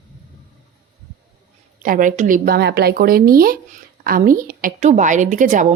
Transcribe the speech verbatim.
তারপর একটু lip balm apply করে নিয়ে আমি একটু বাইরের দিকে যাব,